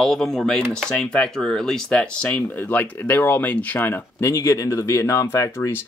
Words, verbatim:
All of them were made in the same factory, or at least that same, like, they were all made in China. Then you get into the Vietnam factories,